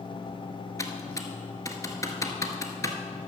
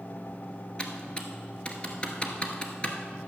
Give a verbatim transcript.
(no speech)